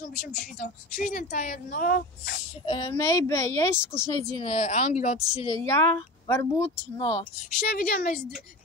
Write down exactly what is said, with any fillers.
Bijām šito. Šodien tā ir no meibējies, kurš nezina angļu valodas ir jā, varbūt no. Šajā video mēs